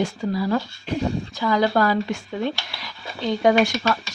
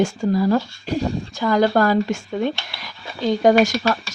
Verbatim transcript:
చేస్తున్నాను. చాలా బాగా అనిపిస్తుంది. ఏకాదశి